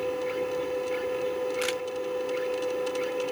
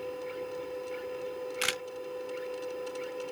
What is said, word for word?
(no speech)